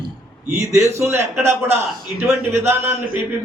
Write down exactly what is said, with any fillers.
ఈ దేశంలో ఎక్కడా కూడా ఇటువంటి విధానాన్ని పీపీ